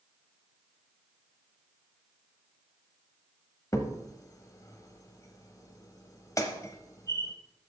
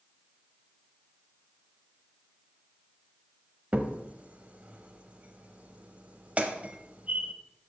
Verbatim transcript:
(no speech)